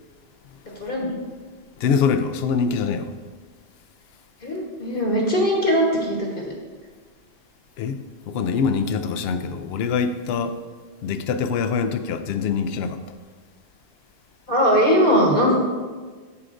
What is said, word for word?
取れんの？全然取れるよ。そんな人気じゃねえよ。え、いやめっちゃ人気だって聞いたけど。え、わかんない。今人気だったか知らんけど、俺が行った出来たてほやほやの時は全然人気じゃなかった。ああ、今はなん